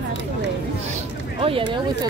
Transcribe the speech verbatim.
Oh yeah, they're with a